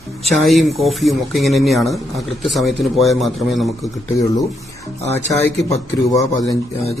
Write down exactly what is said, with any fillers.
ചായയും കോഫിയും ഒക്കെ ഇങ്ങനെ തന്നെയാണ്. ആ കൃത്യസമയത്തിന് പോയാൽ മാത്രമേ നമുക്ക് കിട്ടുകയുള്ളൂ. ചായക്ക് പത്ത് രൂപ, പതിനഞ്ച്